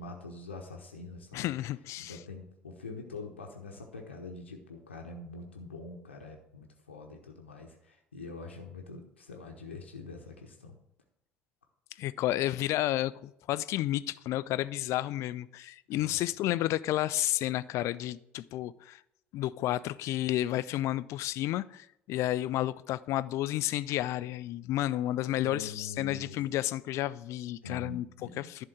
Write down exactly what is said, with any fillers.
mata os assassinos, sabe? Então tem o filme todo passa nessa pegada de tipo, o cara é muito bom, o cara é muito foda e tudo mais. E eu acho muito, sei lá, divertido essa questão. É, co- é, vira quase que mítico, né? O cara é bizarro mesmo. E não sei se tu lembra daquela cena, cara, de tipo, do quatro que vai filmando por cima e aí o maluco tá com a doze incendiária. E, mano, uma das melhores cenas de Sim, filme de ação que eu já vi, cara, em qualquer filme.